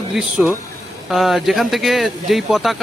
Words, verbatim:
দৃশ্য, যেখান থেকে যেই পতাকা